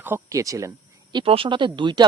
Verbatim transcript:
লেখক কে ছিলেন? এই প্রশ্নটাতে দুইটা